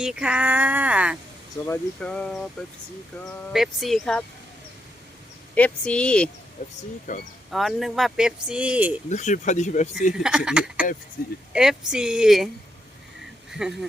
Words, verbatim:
ดีค่ะสวัสดีครับเอฟซีครับเป๊ปซี่ครับเอฟซีเอฟซีครับอ๋อนึกว่าเป๊ปซี่นึกว่าพอดีเป๊ปซี่เอฟซีเอฟซี